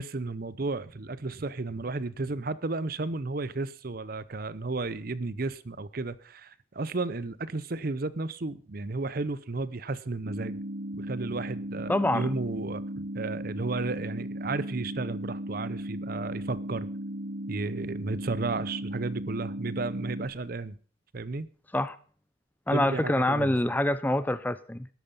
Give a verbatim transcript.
بحس ان الموضوع في الاكل الصحي لما الواحد يلتزم، حتى بقى مش همه ان هو يخس ولا كان هو يبني جسم او كده. اصلا الاكل الصحي بذات نفسه يعني هو حلو في ان هو بيحسن المزاج، بيخلي الواحد آه، طبعا. يومه آه، اللي هو يعني عارف يشتغل براحته، عارف يبقى يفكر، ي... ما يتسرعش، الحاجات دي كلها ما يبقى ما يبقاش قلقان. فاهمني؟ صح. انا كل على دي فكره حاجه انا عامل كويسه. حاجه اسمها ووتر فاستنج.